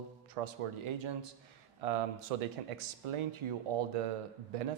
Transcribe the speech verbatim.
trustworthy agents, um, so they can explain to you all the benefits